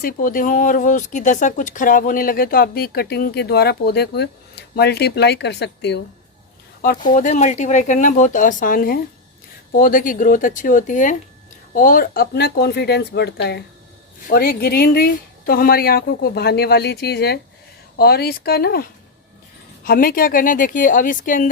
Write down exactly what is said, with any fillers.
से पौधे हों और वो उसकी दशा कुछ ख़राब होने लगे तो आप भी कटिंग के द्वारा पौधे को मल्टीप्लाई कर सकते हो। और पौधे मल्टीप्लाई करना बहुत आसान है, पौधे की ग्रोथ अच्छी होती है और अपना कॉन्फिडेंस बढ़ता है। और ये ग्रीनरी तो हमारी आंखों को भाने वाली चीज़ है। और इसका ना हमें क्या करना है, देखिए अब इसके अंदर